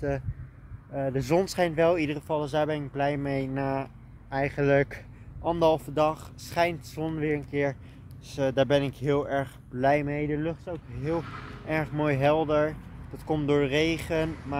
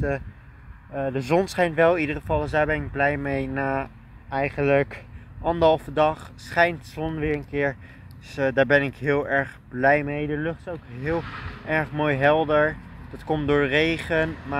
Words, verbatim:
uh, uh, de zon schijnt wel. In ieder geval, dus daar ben ik blij mee. Na eigenlijk anderhalve dag schijnt de zon weer een keer. Dus uh, daar ben ik heel erg blij mee. De lucht is ook heel erg mooi helder. Dat komt door regen. Maar